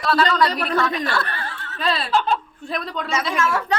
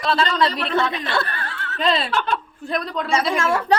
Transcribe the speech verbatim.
কাদারাও না বিড়ি খাওয়া না হ্যাঁ সুসের মধ্যে পটল মধ্যে খেতে